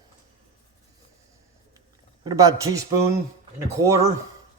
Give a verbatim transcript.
Put about a teaspoon and a quarter